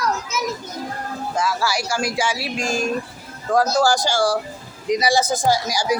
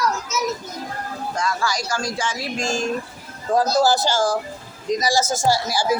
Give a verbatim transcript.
Kakain kami Jollibee. Tuwan-tuwa siya, oh. Dinala sa ni Abing